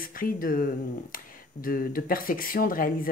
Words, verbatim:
esprit de, de, de perfection, de réalisation.